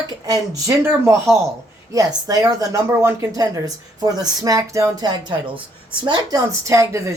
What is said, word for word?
and Jinder Mahal. Yes, they are the number one contenders for the SmackDown tag titles. SmackDown's tag division